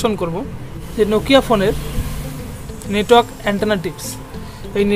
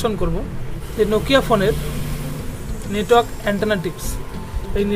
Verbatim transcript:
করব যে নোকিয়া ফোনের নেটওয়ার্ক অ্যান্টেনা টিপস।